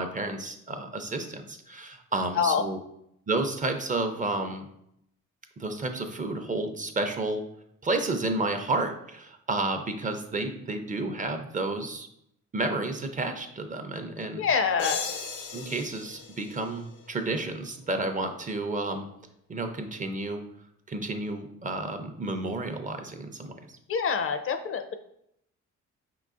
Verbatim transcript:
my parents' uh, assistance. Um, Oh. so those types of um, those types of food hold special places in my heart uh, because they they do have those memories attached to them, and and Yeah. in cases become traditions that I want to um, you know continue continue um, memorializing in some ways. Yeah, definitely.